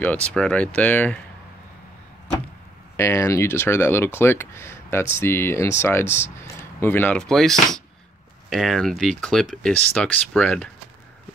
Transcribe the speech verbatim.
Go, it's spread right there. And you just heard that little click. That's the insides moving out of place. And the clip is stuck spread